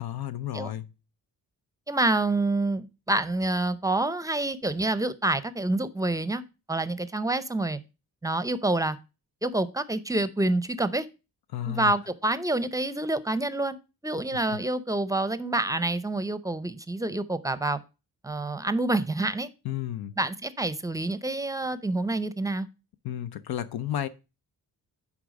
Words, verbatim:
Ờ, đúng Nhưng rồi. nhưng mà, ừm, bạn, ờ, có hay, kiểu như là, ví dụ tải các cái ứng dụng về nhá, hoặc là những cái trang web xong rồi nó yêu cầu là yêu cầu các cái chuyền quyền truy cập ấy, Ờ. vào, kiểu, quá nhiều những cái dữ liệu cá nhân luôn. Ví dụ như là yêu cầu vào danh bạ này, xong rồi yêu cầu vị trí, rồi yêu cầu cả vào, ờ, album ảnh chẳng hạn ấy. Ừm. Bạn sẽ phải xử lý những cái, ơ, tình huống này như thế nào? Ừm, thực ra là cũng may.